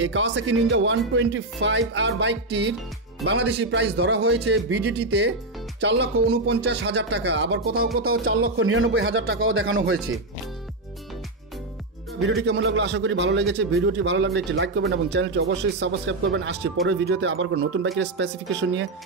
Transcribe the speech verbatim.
এই Kawasaki Ninja one twenty five আর বাইকটির Bangladeshi price ধরা হয়েছে বিডিটিতে চার লক্ষ উনপঞ্চাশ হাজার টাকা, আবার কোথাও কোথাও চার লক্ষ নিরানব্বই হাজার টাকাও দেখানো হয়েছে। ভিডিওটি কেমন লাগলো আশা করি ভালো লেগেছে। ভিডিওটি ভালো লাগলে একটি লাইক করবেন এবং চ্যানেলটি অবশ্যই সাবস্ক্রাইব করবেন। আসছি পরের ভিডিওতে আবার কোনো নতুন বাইকের স্পেসিফিকেশন নিয়ে।